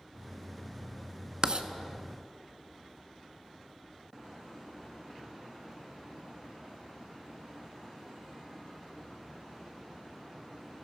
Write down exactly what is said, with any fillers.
(no speech)